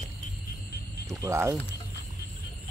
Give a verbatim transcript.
chuột lỡ.